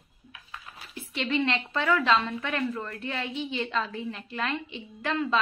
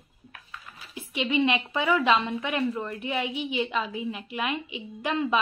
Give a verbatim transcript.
इसके भी नेक पर और दामन पर एम्ब्रॉयडरी आएगी। ये आ गई नेक लाइन, एकदम